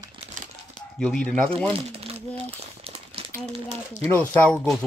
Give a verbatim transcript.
You'll eat another one? Yes. You know the sour goes